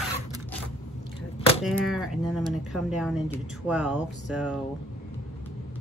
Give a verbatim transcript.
Cut there, and then I'm going to come down and do twelve. So